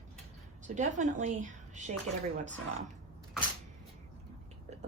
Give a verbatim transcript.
So definitely shake it every once in a while. Get rid of the